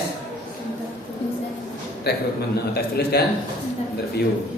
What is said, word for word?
Rekrutmen, tes tulis dan interview.